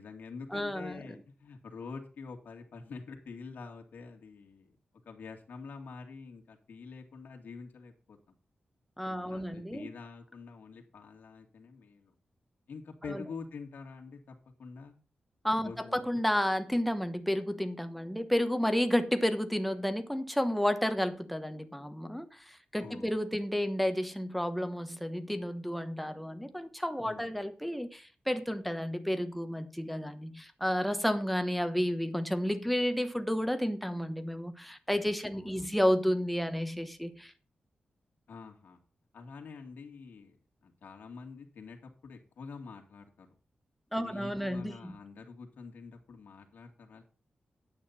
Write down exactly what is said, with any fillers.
నిజంగా ఎందుకంటే ఆ! రోజుకి ఓ పది పన్నెండు టీలు తాగితే అది ఒక వ్యసనంలా మారి ఇంకా టీ లేకుండా జీవించలేకపోతాం. ఆ! ఇంకా అసలు అవునండి. టీ తాగకుండా ఓన్లీ పాలు తాగితేనే మేలు. ఇంకా అవును. పెరుగు తింటారా అండి తప్పకుండా ఆ! రోజు? తప్పకుండా తింటామండి. పెరుగు తింటామండి. పెరుగు మరీ గట్టి పెరుగు తినొద్దని కొంచెం వాటర్ కలుపుతదండి మా అమ్మ. గట్టి పెరుగు ఓహో! తింటే ఇండైజెషన్ ప్రాబ్లమ్ వస్తది. తినొద్దు అంటారు అని కొంచెం వాటర్ హ్మ్. కలిపి పెడుతుంటదండి. పెరుగు, మజ్జిగ గాని, ఆహ్, రసం గాని అవి ఇవి కొంచెం లిక్విడిటీ ఫుడ్ గూడా తింటామండి మేము. డైజెషన్ ఓహో! ఈజీ అవుతుంది అనేసేసి. ఆహా! అలానే అండి చాలామంది తినేటప్పుడు ఎక్కువగా మాట్లాడతారు. మీరు అవునవునండి. అలా అందరూ కూర్చొని తినేటప్పుడు మాట్లాడతారా?